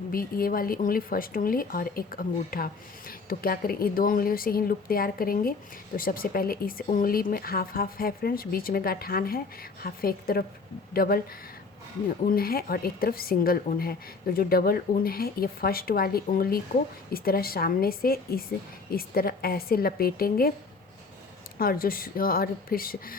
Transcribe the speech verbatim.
B ये वाली उंगली फर्स्ट उंगली और एक अंगूठा। तो क्या करें, ये दो उंगलियों से ही लूप तैयार करेंगे। तो सबसे पहले इस उंगली में हाफ हाफ है फ्रेंड्स, बीच में गाठान है, हाफ एक तरफ डबल ऊन है और एक तरफ सिंगल ऊन है। तो जो डबल ऊन है ये फर्स्ट वाली उंगली को इस तरह सामने से इस इस तरह ऐसे लपेटेंगे और जो और फिर